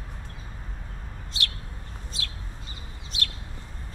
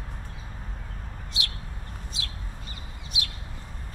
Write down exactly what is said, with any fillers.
(no speech)